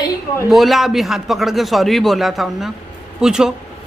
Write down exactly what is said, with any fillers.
बोला अभी हाथ पकड़ के सॉरी भी बोला था उन्होंने। पूछो